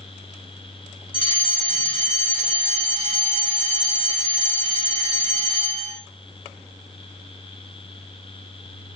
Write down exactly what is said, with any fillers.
(no speech)